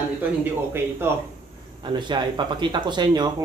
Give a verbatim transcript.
Ito hindi okay ito. Ano siya, ipapakita ko sa inyo kung